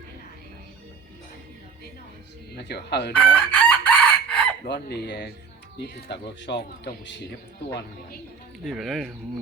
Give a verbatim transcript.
那就还有ร้อนร้อนเลยที่ติดตามเราชอบเจ้าผู้ชีพตัวนั่นแหละนี่แบบ